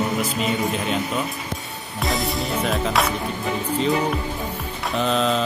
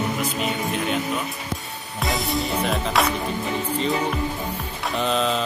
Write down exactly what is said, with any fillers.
resmi Rudy Haryanto. Maka di sini saya akan sedikit mereview uh,